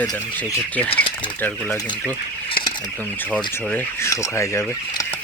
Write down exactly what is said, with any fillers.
দেন সেই ক্ষেত্রে লিটারগুলো কিন্তু একদম ঝরঝরে শুকায় যাবে।